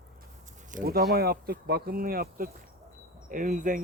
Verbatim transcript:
Evet. Budama yaptık, bakımını yaptık. Elimizden